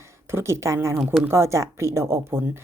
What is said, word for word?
ธุรกิจการงานของคุณก็จะผลิดอกออกผล